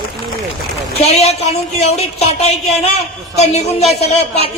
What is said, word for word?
शरिया कानूनची एवढीच चाटायची आहे ना तर निघून जाय सगळं.